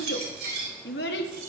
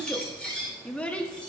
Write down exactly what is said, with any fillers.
So, you ready?